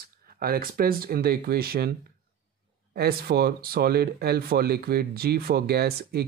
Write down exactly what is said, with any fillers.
are expressed in the equation S for solid, L for liquid, G for gas,